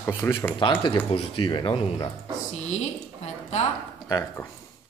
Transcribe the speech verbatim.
Costruiscono tante diapositive, non una. Sì, aspetta. Ecco.